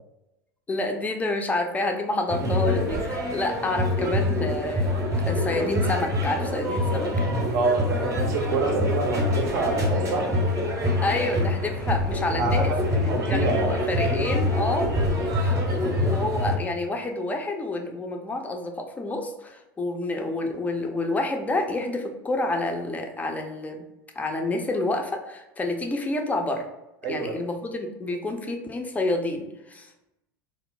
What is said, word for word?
لا دي انا مش عارفاها، دي ما حضرتهاش دي. لا اعرف كمان آه، صيادين سمك، عارف صيادين سمك؟ اه الناس الكورة بتدفع صح؟ ايوه تحدفها مش على الناس، كانوا فريقين اه، وهو يعني واحد وواحد ون- ومجموعة أصدقاء في النص، وبن- وال- وال- والواحد ده يحدف الكرة على ال على ال على الناس اللي واقفة، فاللي تيجي فيه يطلع بره. يعني ايوه المفروض إن بيكون فيه اتنين صيادين،